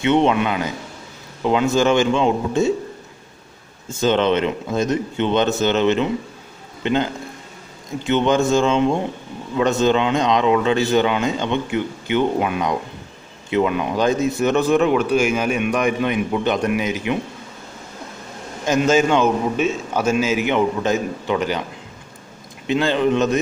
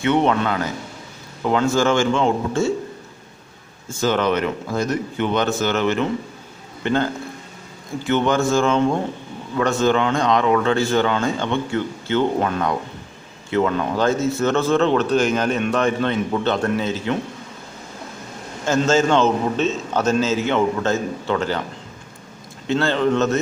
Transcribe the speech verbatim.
Q one ആണ്. അപ്പോൾ one zero വരുമ്പോൾ ഔട്ട്പുട്ട് സീറോ വരും, അതായത് ക്യൂ ബാർ സീറോ വരും. പിന്നെ ക്യൂ ബാർ സീറോ ആകുമ്പോൾ ഇവിടെ സീറോ ആണ്, ആർ ഓൾറെഡി സീറോ ആണ്, അപ്പോൾ ക്യൂ ക്യൂ വൺ ആവും ക്യൂ വൺ ആവും അതായത് ഈ സീറോ സീറോ കൊടുത്തു കഴിഞ്ഞാൽ എന്തായിരുന്നോ ഇൻപുട്ട് അത് തന്നെ ആയിരിക്കും, എന്തായിരുന്നു ഔട്ട്പുട്ട് അത് തന്നെ ആയിരിക്കും ഔട്ട്പുട്ടായി തുടരാം. പിന്നെ ഉള്ളത്